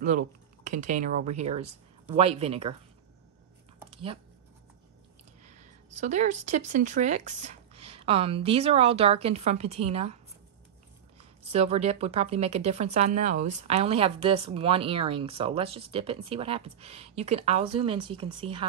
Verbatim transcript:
little container over here is white vinegar. Yep. So there's tips and tricks. Um, these are all darkened from patina. Silver dip would probably make a difference on those. I only have this one earring, so let's just dip it and see what happens. You can, I'll zoom in so you can see how